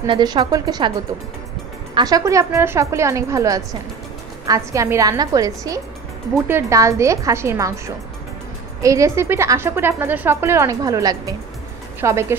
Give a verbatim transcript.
আপনাদের সকলকে স্বাগত। আশা করি আপনারা সকলে অনেক ভালো আছেন। আজকে আমি রান্না করেছি বুটের ডাল দিয়ে খাসির মাংস। এই রেসিপিটা আশা করি আপনাদের সকলের অনেক ভালো লাগবে। সবাইকে